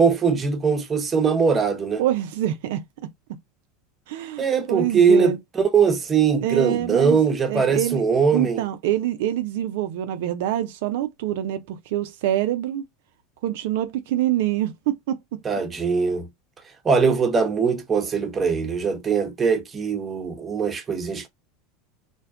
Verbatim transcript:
confundido como se fosse seu namorado, né? Pois é, É, porque pois ele é é. tão assim, É, mas grandão, já é, parece um ele, homem. então, ele, ele desenvolveu, na verdade, só na altura, né? Porque o cérebro continua pequenininho. Tadinho. Olha, eu vou dar muito conselho para ele. Eu já tenho até aqui o- umas coisinhas